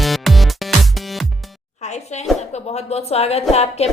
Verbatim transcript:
hi friends, आपका बहुत बहुत स्वागत है आपके